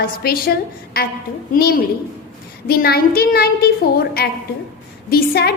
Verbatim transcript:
a special act, namely the nineteen ninety-four Act, the said